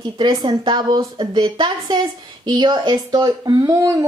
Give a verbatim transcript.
veintitrés centavos de taxes y yo estoy muy muy